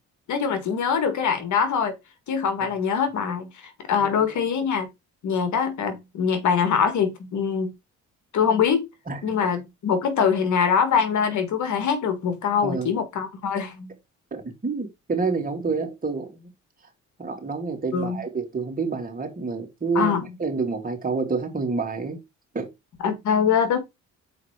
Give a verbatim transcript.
Nói chung là chỉ nhớ được cái đoạn đó thôi, chứ không phải là nhớ hết bài. Ờ, đôi khi á nha, nhạc á, ờ, nhạc bài nào hỏi thì, ừm, tui hông biết, nhưng mà một cái từ thì nào đó vang lên thì tui có thể hát được một câu, chỉ Ừ. một câu thôi. Cái đó thì giống tui á, tui cũng nó nói nghe tên bài thì tui hông biết bài nào hết, mà cứ À. hát lên được một hai câu là tui hát nguyên bài ấy. À,